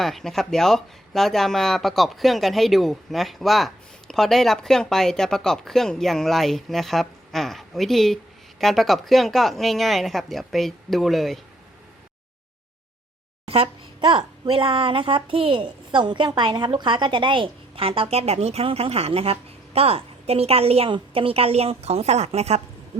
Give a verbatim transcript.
นะครับเดี๋ยวเราจะมาประกอบเครื่องกันให้ดูนะว่าพอได้รับเครื่องไปจะประกอบเครื่องอย่างไรนะครับอ่าวิธีการประกอบเครื่องก็ง่ายๆนะครับเดี๋ยวไปดูเลยครับก็เวลานะครับที่ส่งเครื่องไปนะครับลูกค้าก็จะได้ฐานเตาแก๊สแบบนี้ทั้งทั้งฐานนะครับก็จะมีการเรียงจะมีการเรียงของสลักนะครับ